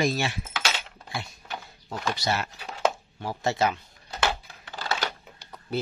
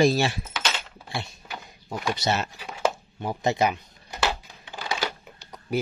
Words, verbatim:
đi nha. Đây, một cục xạ, một tay cầm.